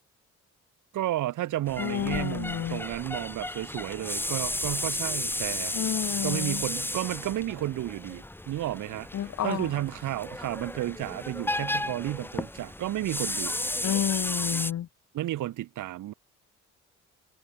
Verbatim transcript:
ก็ถ้าจะมองอืในแง่มุมตรงมนั้นมองแบบสวยๆเลยก็ก็ก็ใช่แต่อืก็ไม่มีคนมก็มันก็ไม่มีคนดูอยู่ดีนึกออกไหมฮะนึกอถ้าคุณอกทำข่าวข่าวบันเทิงจ๋าไปอยู่แคตตากรีบันเทิงจ๋าก็ไม่มีคนดูอืมไม่มีคนติดตาม